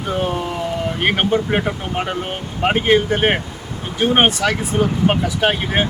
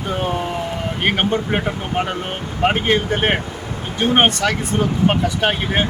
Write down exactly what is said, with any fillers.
ಈ ನಂಬರ್ ಪ್ಲೇಟನ್ನು ಮಾಡಲು ಬಾಡಿಗೆ ಇಲ್ಲದಲೇ ಜೀವನ ಸಾಗಿಸಲು ತುಂಬ ಕಷ್ಟ ಆಗಿದೆ.